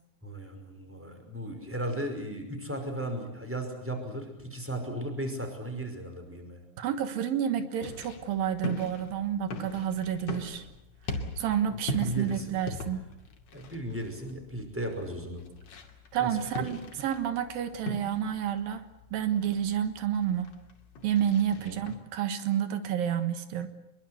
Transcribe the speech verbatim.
Vay anam vay. Bu herhalde üç saate falan yaz yapılır. iki saate olur. Beş saat sonra yeriz herhalde bu yemeği. Kanka fırın yemekleri çok kolaydır bu arada. on dakikada hazır edilir. Sonra pişmesini Yeriz. beklersin. Ya bir gün gelirsin birlikte yaparız o zaman. Tamam, Nasıl sen fikir? sen bana köy tereyağını ayarla. Ben geleceğim, tamam mı? Yemeğini yapacağım. Karşılığında da tereyağımı istiyorum.